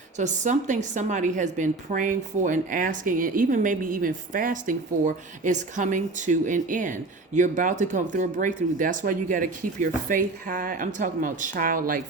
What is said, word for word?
So something somebody has been praying for and asking, and even maybe even fasting for, is coming to an end. You're about to come through a breakthrough. That's why you got to keep your faith high. I'm talking about childlike